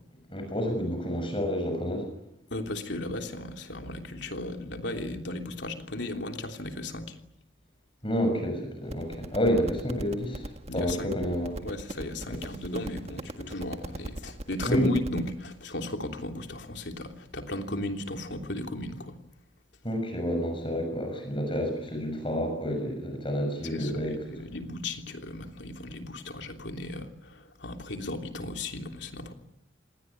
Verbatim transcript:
Ouais, comment ça coûte beaucoup moins cher la japonaise? Euh, parce que là-bas, c'est c'est vraiment la culture euh, de là-bas. Et dans les boosters japonais, il y a moins de cartes, il n'y en a que cinq. Non, ok, c'est- ok. Ah oui, il y a que cinq au dix. Il y a Enfin, c'est cinq. pas comme en- Ouais, c'est ça, il y a cinq cartes dedans, mais bon, tu peux toujours avoir des, des très bons hits. Donc, parce qu'en soi, quand tu ouvres un booster français, t'as, t'as plein de communes, tu t'en fous un peu des communes, quoi. Ok, ouais, non, c'est vrai, quoi. Ce qui m'intéresse, plus c'est l'ultra rare, quoi, et les alternatives, C'est les ça, les, decks. les boutiques, euh, maintenant, ils vendent les boosters japonais euh, à un prix exorbitant aussi. Non, mais c'est n'importe.